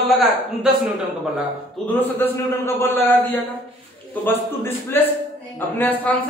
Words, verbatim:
लगा, दस न्यूटन का बल लगा तो दोनों से दस न्यूटन का बल लगा दिया था, तो वस्तु डिस्प्लेस अपने स्थान से